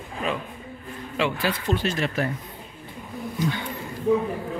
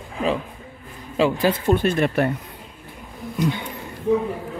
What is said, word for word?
Bro, bro, jangan full saja drop tayo.